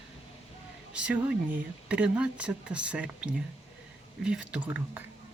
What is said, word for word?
Сьогодні тринадцяте серпня, вівторок.